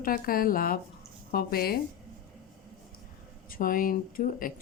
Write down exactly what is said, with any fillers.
টাকায় লাভ হবে ছয় ইন্টু একশো।